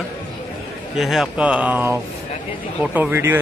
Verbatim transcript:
ये है आपका फोटो वीडियो